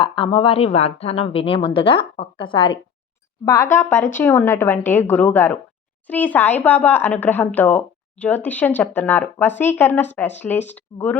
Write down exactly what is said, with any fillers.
అమ్మవారి వాగ్దానం వినే ముందుగా ఒక్కసారి బాగా పరిచయం ఉన్నటువంటి గురువుగారు శ్రీ సాయిబాబా అనుగ్రహంతో జ్యోతిష్యం చెప్తున్నారు. వశీకరణ స్పెషలిస్ట్ గురు